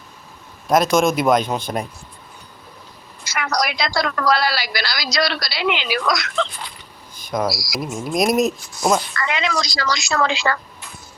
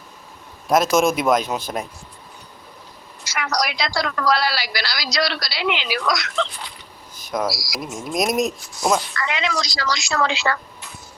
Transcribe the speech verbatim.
তারে তোরেও দিব ভাই, সমস্যা নাই। ওইটা তোর বলা লাগবে না, আমি জোর করে নিয়ে নিব। শয় এনিমি এনিমি এনিমি ওমা। আরে আরে মরিস না মরিস না মরিস না।